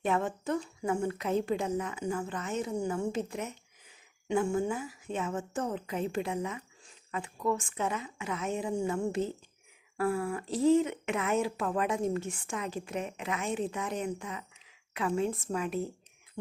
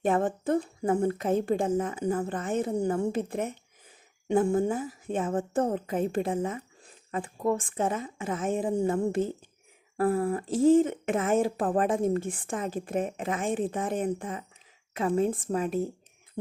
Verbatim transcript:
ಯಾವತ್ತೂ ನಮ್ಮನ್ನು ಕೈ ಬಿಡಲ್ಲ. ನಾವು ರಾಯರನ್ನು ನಂಬಿದರೆ ನಮ್ಮನ್ನು ಯಾವತ್ತೂ ಅವ್ರು ಕೈ ಬಿಡಲ್ಲ. ಅದಕ್ಕೋಸ್ಕರ ರಾಯರನ್ನು ನಂಬಿ, ಈ ರಾಯರ ಪವಾಡ ನಿಮ್ಗೆ ಇಷ್ಟ ಆಗಿದ್ದರೆ ರಾಯರಿದ್ದಾರೆ ಅಂತ ಕಮೆಂಟ್ಸ್ ಮಾಡಿ.